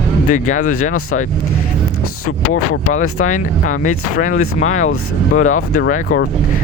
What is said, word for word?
the Gaza genocide. Support for Palestine amidst friendly smiles, but off the record,